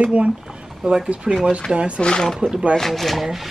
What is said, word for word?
big one, but like it's pretty much done, so we're gonna put the black ones in there.